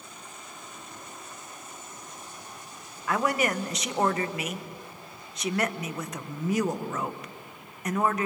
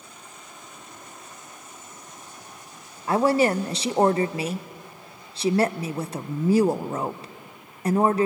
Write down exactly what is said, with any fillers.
I went in as she ordered me. She met me with a mule rope and ordered